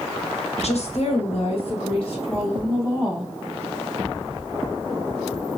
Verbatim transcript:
Just there lies the greatest problem of all.